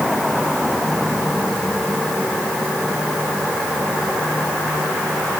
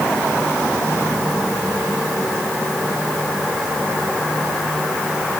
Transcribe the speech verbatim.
(no speech)